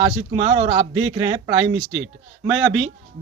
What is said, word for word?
आशीष कुमार और आप देख रहे हैं प्राइम स्टेट। मैं अभी